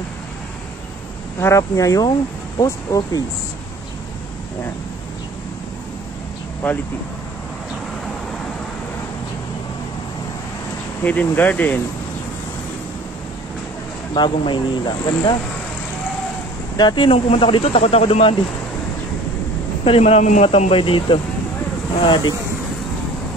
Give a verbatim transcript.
harap niya yung post office. Ayan. Quality. Hidden Garden. Bagong Maynila. Ganda. Dati nung pumunta ko dito, takot ako dumaan dito. Kasi maraming mga tambay dito. Mga adik.